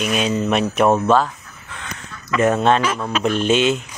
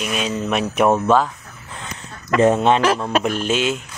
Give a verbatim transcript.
ingin mencoba dengan membeli